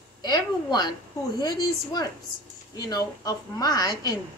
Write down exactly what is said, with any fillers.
everyone who hear these words, you know, of mine and